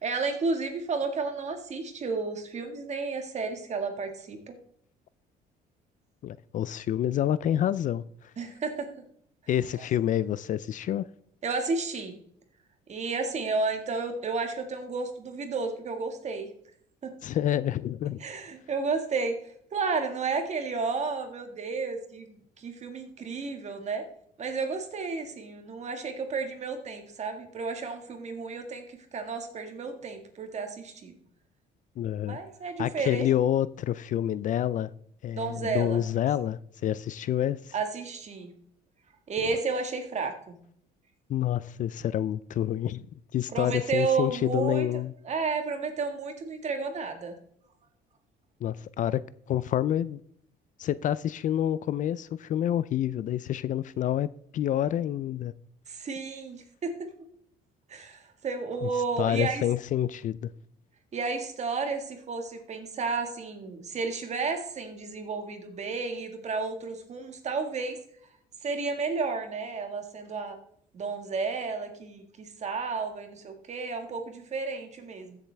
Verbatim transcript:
Ela, inclusive, falou que ela não assiste os filmes nem as séries que ela participa. Os filmes ela tem razão. Esse filme aí você assistiu? Eu assisti. E assim, eu, então eu, eu acho que eu tenho um gosto duvidoso, porque eu gostei. Sério? Eu gostei. Claro, não é aquele, oh, meu Deus, que, que filme incrível, né? Mas eu gostei, assim, não achei que eu perdi meu tempo, sabe? Pra eu achar um filme ruim, eu tenho que ficar, nossa, perdi meu tempo por ter assistido. É. Mas é Aquele diferente. outro filme dela, é Donzela, Donzela, você assistiu esse? assisti. Esse eu achei fraco. Nossa, isso era muito ruim. Que história sem Prometeu sentido muito. nenhum. É, prometeu muito e não entregou nada. Nossa, a hora, que- conforme você tá assistindo no começo, o filme é horrível. Daí você chega no final, é pior ainda. Sim. Você- o, e História a sem sentido. E a história, se fosse pensar assim, se eles tivessem desenvolvido bem, ido para outros rumos, talvez seria melhor, né? Ela sendo a donzela que, que salva e não sei o quê, é um pouco diferente mesmo.